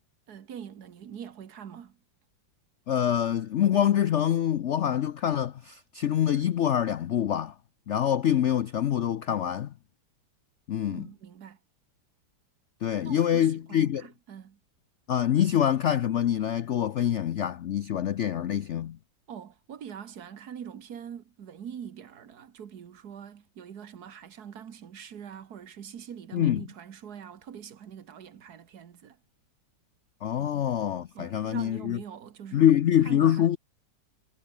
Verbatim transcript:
呃电影的，你你也会看吗？呃，《暮光之城》我好像就看了其中的一部还是两部吧，然后并没有全部都看完。嗯，嗯，明白。对，因那我很喜为这个欢看，嗯。啊，你喜欢看什么？你来给我分享一下你喜欢的电影类型。哦，我比较喜欢看那种偏文艺一点儿的，就比如说有一个什么《海上钢琴师》啊，或者是西西里的美丽嗯，传说呀，我特别喜欢那个导演拍的片子。哦，《海哦，上不知道你有没钢琴师》有就是绿绿皮看过他？书。